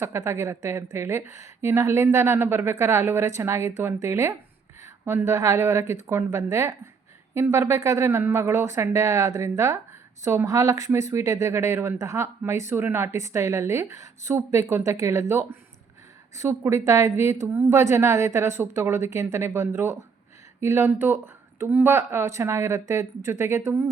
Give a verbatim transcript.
ಸಖತ್ತಾಗಿರುತ್ತೆ ಅಂಥೇಳಿ. ಇನ್ನು ಅಲ್ಲಿಂದ ನಾನು ಬರ್ಬೇಕಾದ್ರೆ ಆಲೂವರೆ ಚೆನ್ನಾಗಿತ್ತು ಅಂಥೇಳಿ ಒಂದು ಆಲೂವರೆ ಕಿತ್ಕೊಂಡು ಬಂದೆ. ಇನ್ನು ಬರಬೇಕಾದ್ರೆ ನನ್ನ ಮಗಳು ಸಂಡೇ ಆದ್ದರಿಂದ ಸೊ ಮಹಾಲಕ್ಷ್ಮಿ ಸ್ವೀಟ್ ಎದುರುಗಡೆ ಇರುವಂತಹ ಮೈಸೂರು ನಾಟಿ ಸ್ಟೈಲಲ್ಲಿ ಸೂಪ್ ಬೇಕು ಅಂತ ಕೇಳಿದ್ಲು. ಸೂಪ್ ಕುಡಿತಾ ಇದ್ವಿ. ತುಂಬ ಜನ ಅದೇ ಥರ ಸೂಪ್ ತೊಗೊಳೋದಕ್ಕೆ ಅಂತಲೇ ಬಂದರು. ಇಲ್ಲಂತೂ ತುಂಬ ಚೆನ್ನಾಗಿರುತ್ತೆ, ಜೊತೆಗೆ ತುಂಬ